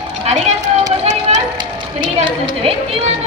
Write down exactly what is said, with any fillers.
ありがとうございます。フリーダンスにじゅういち